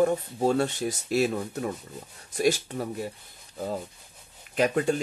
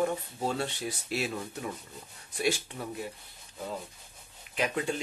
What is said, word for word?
Of bonus shares ಏನು ಅಂತ ನೋಡ್ಬಿಡುವ. So ಎಷ್ಟು ನಮಗೆ ಕ್ಯಾಪಿಟಲ್